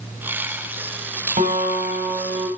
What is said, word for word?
(no speech)